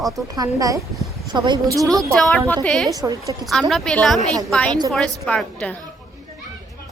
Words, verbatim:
অত ঠান্ডায় সবাই বলছিল জুরুক যাওয়ার পথে আমরা পেলাম এই পাইন ফরেস্ট পার্কটা।